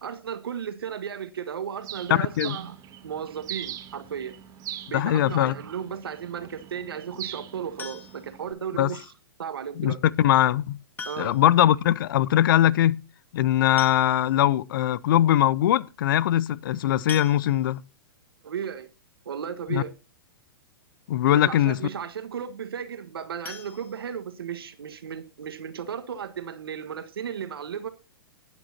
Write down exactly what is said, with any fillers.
ارسنال كل سنه بيعمل كده. هو ارسنال ده اصلا موظفين حرفيا. ده حقيقه فعلا. انهم بس عايزين مركز تاني، عايزين يخشوا ابطال وخلاص، لكن حوار الدوري ده بس صعب عليهم مش دلوقتي. فاكر معاهم. اه برضه ابو تريكه ابو تريكه قال لك ايه؟ ان آه، لو آه، كلوب موجود كان هياخد الس- الثلاثيه الموسم ده. طبيعي والله طبيعي. وبيقول مش لك ان عشان مش عشان كلوب فاجر، ب- مع ان كلوب حلو، بس مش مش من مش من شطارته قد ما ان المنافسين اللي مع الليفر